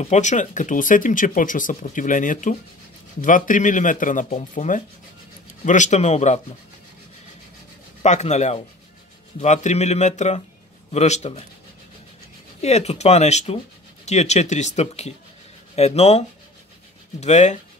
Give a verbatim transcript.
Почва, като усетим, че почва съпротивлението, два-три милиметра напомпваме, връщаме обратно. Пак наляво. два-три милиметра, връщаме. И ето това нещо, тия четири стъпки. Едно, две,